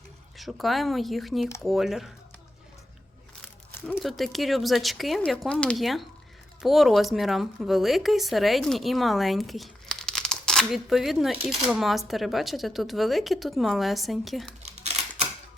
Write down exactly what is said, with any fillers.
Шукаємо їхній колір. І тут такі рюкзачки, в якому є по розмірам великий, середній і маленький. Відповідно, і фломастери. Бачите, тут великі, тут малесенькі.